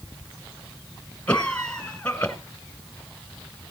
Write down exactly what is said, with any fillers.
(no speech)